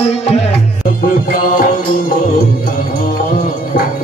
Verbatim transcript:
सब काम होगा।